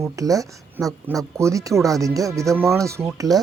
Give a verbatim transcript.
சூட்டில் நான் நான் கொதிக்க விடாதீங்க. மிதமான சூட்டில்